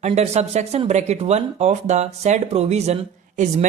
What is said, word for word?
under subsection bracket one of the said provision is